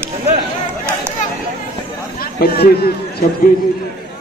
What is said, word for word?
पच्चीस छब्बीस